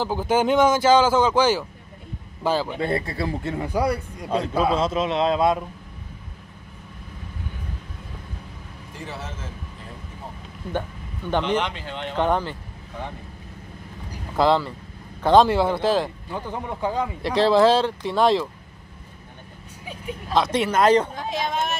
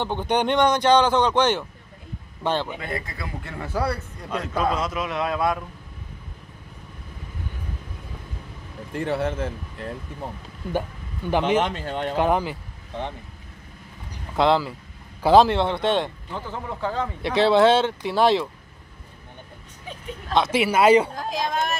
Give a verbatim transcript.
Porque ustedes mismos han echado la soga al cuello. Vaya pues. Es que como que no me sabe. Al grupo nosotros le va a llevar. El tiro es el del que es el timón. Da, Dami, Kadami se va a llamar. Kadami. Kadami. Kadami. Kadami va a ser ustedes. Nosotros somos los Kadami. Es que va a ser Tinayo. Ah, Tinayo.